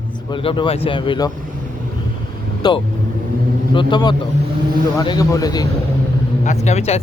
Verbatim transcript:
Welcome to my channel blog. তো প্রথমত তোমাদেরকে বলে দিই, আজকে আমি চাই